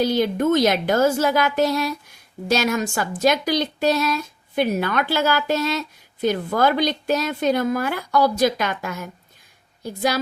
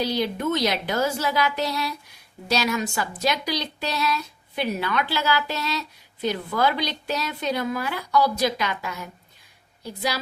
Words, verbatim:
के लिए डू या डज लगाते हैं, देन हम सब्जेक्ट लिखते हैं, फिर नॉट लगाते हैं, फिर वर्ब लिखते हैं, फिर हमारा ऑब्जेक्ट आता है। एग्जाम्पल